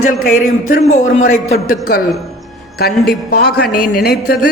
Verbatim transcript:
மஞ்சள் கயிறையும் திரும்ப ஒரு முறை தொட்டுக்கொள். கண்டிப்பாக நீ நினைத்தது